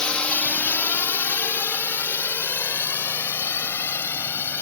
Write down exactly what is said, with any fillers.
(no speech)